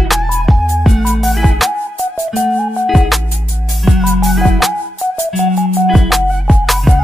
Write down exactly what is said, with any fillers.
(no speech)